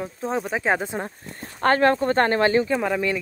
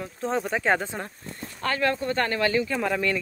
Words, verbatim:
तो बता क्या दसना। आज मैं आपको बताने वाली हूँ कि हमारा मेन